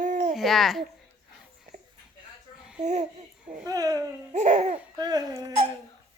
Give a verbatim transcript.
Yeah.